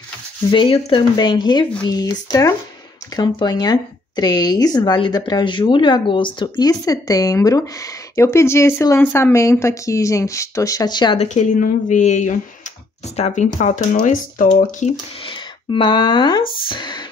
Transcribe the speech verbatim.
Veio também revista, campanha três, válida para julho, agosto e setembro. Eu pedi esse lançamento aqui, gente, tô chateada que ele não veio, estava em falta no estoque, mas